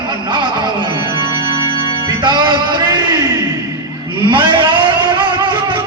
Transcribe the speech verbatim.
नादों पिताश्री मैं